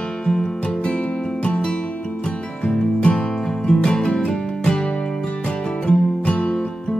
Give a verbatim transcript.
(no speech)